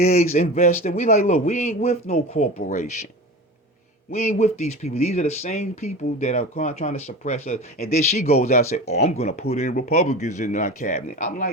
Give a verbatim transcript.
Biggs invested. We like, look, we ain't with no corporation. We ain't with these people. These are the same people that are trying to suppress us. And then she goes out and says, oh, I'm going to put in Republicans in our cabinet. I'm like,